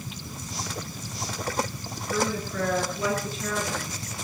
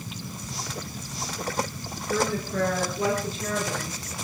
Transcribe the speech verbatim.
During the prayer, like the cherubim,